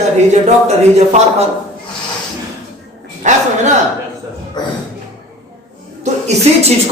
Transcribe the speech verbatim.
he is a doctor, he is a farmer. ऐसा है ना? तो इसी चीज